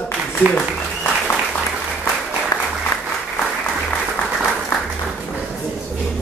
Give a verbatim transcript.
Atención.